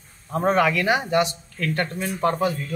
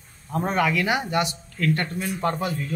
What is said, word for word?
আমরা রাগি না, just entertainment purpose video